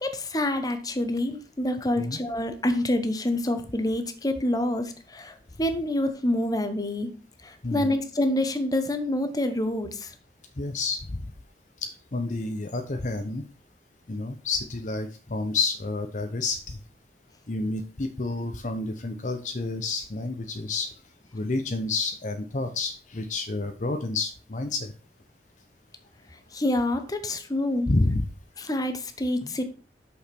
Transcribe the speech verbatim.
It's sad actually. The culture and traditions of village get lost when youth move away. The Mm. next generation doesn't know their roots. Yes. On the other hand, you know, city life forms uh, diversity. You meet people from different cultures, languages, religions, and thoughts, which uh, broadens mindset. Yeah, that's true. Side streets